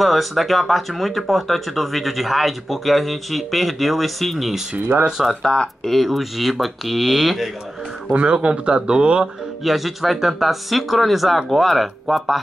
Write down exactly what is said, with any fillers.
Essa daqui é uma parte muito importante do vídeo de raid, porque a gente perdeu esse início. E olha só, tá o Giba aqui, o meu computador, e a gente vai tentar sincronizar agora com a parte